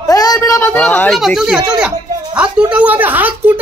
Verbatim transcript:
ए मेरा मत जल्दी जल्दी हाथ टूटा हुआ है, हाथ टूटा